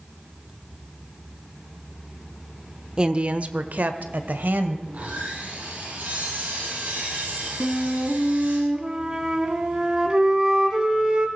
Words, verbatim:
Indians were kept at the hand.